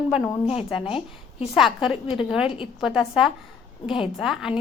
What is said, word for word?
बनवून घ्यायचा नाही, ही साखर विरघळेल इतपत असा घ्यायचा आणि